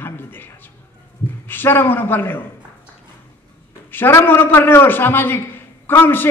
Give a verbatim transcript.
हामीले देखेका छौँ। शरम हुनुपर्ने हो, शरम हुनुपर्ने हो। सामाजिक कम से